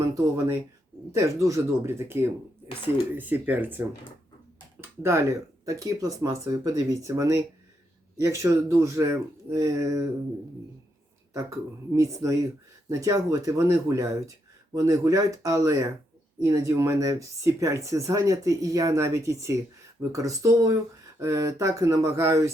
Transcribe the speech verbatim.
монтований. Теж дуже добрі такі сіпельці. Далі, такі пластмасові, подивіться, вони, якщо дуже е, так міцно їх натягувати, вони гуляють. Вони гуляють, але іноді в мене всі пяльці зайняті, і я навіть і ці використовую. Е, так і намагаюся